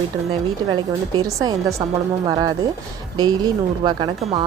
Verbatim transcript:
போயிட்டு இருந்தேன். வீட்டு வேலைக்கு வந்து பெருசாக எந்த சம்பளமும் வராது. டெய்லி நூறுரூவா கணக்கு மா